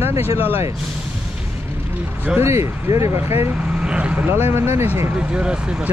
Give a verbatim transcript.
Nani sih lalai? Sorry, jadi pakai lalai mana nih sih?